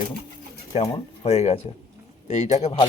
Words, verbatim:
দেখুন কেমন হয়ে গেছে। এইটাকে ভালো